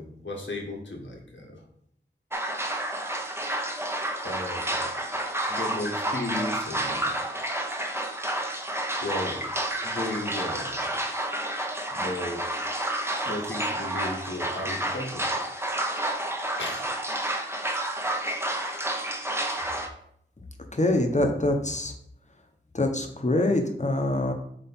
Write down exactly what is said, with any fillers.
was able to like uh, uh, get more experience and well, doing the more, more things related to agriculture. Okay, that that's that's great. Uh,